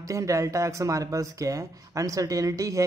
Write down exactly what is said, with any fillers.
हैं delta x हमारे पास क्या है, अनसर्टेनिटी है